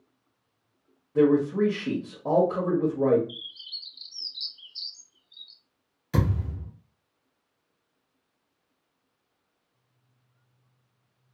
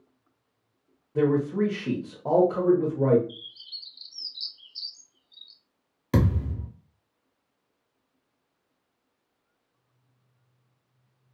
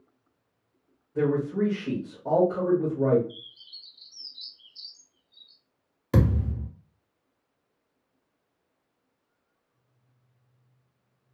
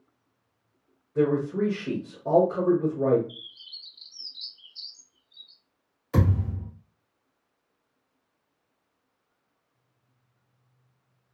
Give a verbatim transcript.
There were three sheets, all covered with writing.